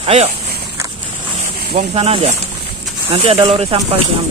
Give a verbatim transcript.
Ayo, buang sana aja. Nanti ada lori sampah sih ambil.